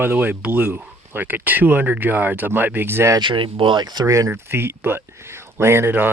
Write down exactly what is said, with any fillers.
By the way, blew like a two hundred yards. I might be exaggerating, more like three hundred feet, but landed on